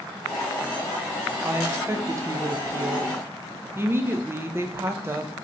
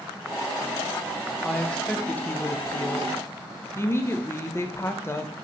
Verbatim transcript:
I expected he would appear. Immediately they packed up